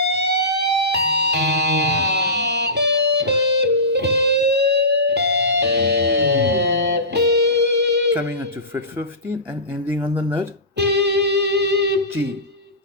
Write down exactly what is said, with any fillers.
Coming into fret fifteen and ending on the note G.